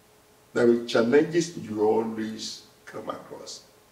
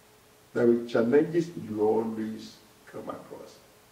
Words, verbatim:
there are challenges you always come across.